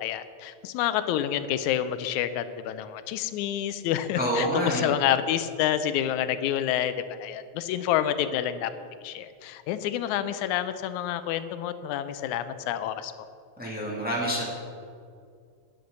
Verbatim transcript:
Ayan, mas makakatulong 'yun kaysa yung magse-share ka 'di ba ng mga tsismis, 'di ba, Oo nga, tungkol sa eh. mga artista, sino yung mga naghiwalay, 'di ba, ayan. Mas informative na lang dapat yung i-share. Ayan, sige maraming salamat sa mga kuwento mo at maraming salamat sa oras mo. Ayun, maraming sa